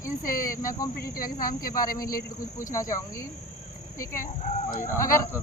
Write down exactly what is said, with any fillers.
इनसे मैं competitive exam के बारे में रिलेटेड कुछ पूछना चाहूँगी, ठीक है? अगर